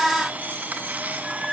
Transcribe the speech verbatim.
(no speech)